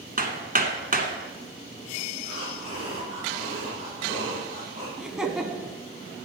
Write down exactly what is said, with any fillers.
(no speech)